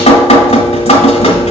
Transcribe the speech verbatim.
(no speech)